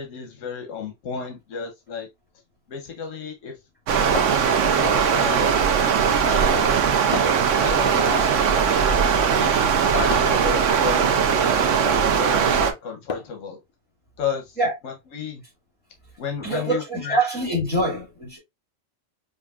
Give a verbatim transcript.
It is very on point. Just like basically, if comfortable, because Yeah, what we when yeah, when we which which you work, actually enjoy, which